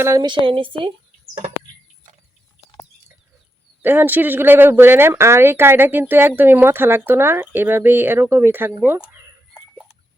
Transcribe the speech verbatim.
Colour মিশিয়ে নিছি। এখন সিরিজগুলো এভাবে ভরে নেম। আর এই কাইটা কিন্তু একদমই মথা লাগতো না, এভাবেই এরকমই থাকবো।